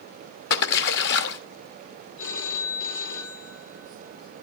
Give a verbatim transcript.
(no speech)